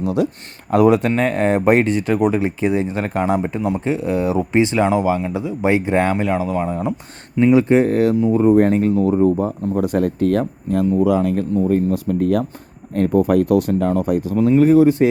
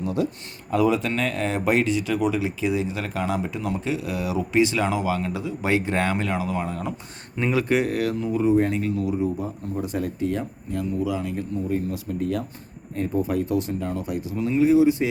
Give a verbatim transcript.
ുന്നത് അതുപോലെ തന്നെ by digital code click ചെയ്ത് കഴിഞ്ഞാൽ തന്നെ കാണാൻ പറ്റും നമുക്ക് റുപ്പീസിലാണോ വാങ്ങേണ്ടത് ബൈ ഗ്രാമിലാണോ എന്ന് കാണും. നിങ്ങൾക്ക് നൂറ് രൂപയാണെങ്കിൽ നൂറ് രൂപ നമുക്കവിടെ സെലക്ട് ചെയ്യാം. ഞാൻ നൂറാണെങ്കിൽ നൂറ് ഇൻവെസ്റ്റ്മെൻറ്റ് ചെയ്യാം. ഇനിയിപ്പോൾ ഫൈവ് തൗസൻഡ് ആണോ ഫൈവ് തൗസൻഡ് നിങ്ങൾക്ക് ഒരു